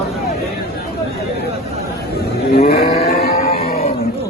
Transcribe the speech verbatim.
Yeah.